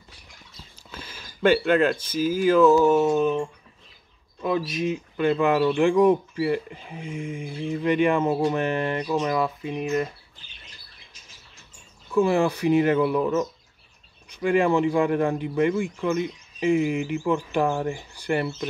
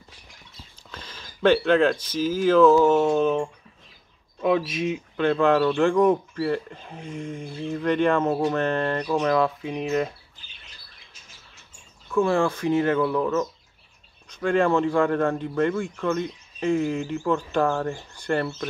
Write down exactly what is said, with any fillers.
Beh ragazzi, io oggi preparo due coppie e vediamo come, come va a finire come va a finire con loro. Speriamo di fare tanti bei piccoli e di portare sempre